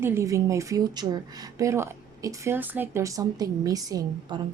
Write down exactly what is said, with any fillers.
living my future. Pero it feels like there's something missing. Parang